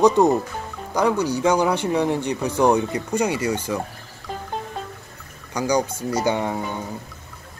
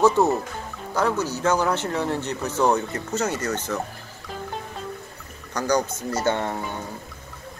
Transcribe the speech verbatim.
이것도 다른 분이 입양을 하시려는지 벌써 이렇게 포장이 되어 있어요. 반갑습니다.